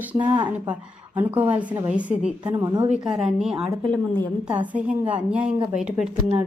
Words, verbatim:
కృష్ణ అని అనుకోవాల్సిన వయసు ఇది. తన మనోవికారాన్ని ఆడపిల్ల ముందు ఎంత అసహ్యంగా అన్యాయంగా బయటపెడుతున్నాడు.